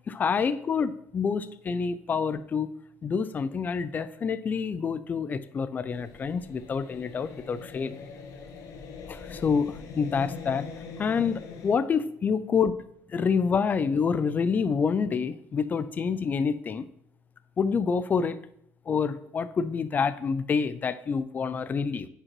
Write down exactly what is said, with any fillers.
If I could boost any power to do something, I'll definitely go to explore Mariana Trench without any doubt, without fail. So that's that. And what if you could revive or relive one day without changing anything? Would you go for it? Or what could be that day that you wanna relive?